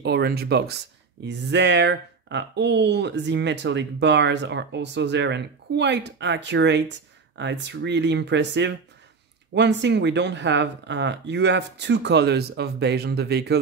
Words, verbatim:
orange box is there. Uh, all the metallic bars are also there and quite accurate. Uh, it's really impressive. One thing we don't have, uh, you have two colors of beige on the vehicle.